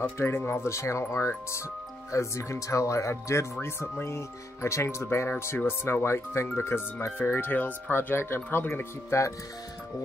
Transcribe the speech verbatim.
updating all the channel art. As you can tell, I, I did recently, I changed the banner to a Snow White thing because of my Fairy Tales project. I'm probably going to keep that